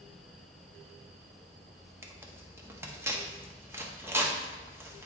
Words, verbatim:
(no speech)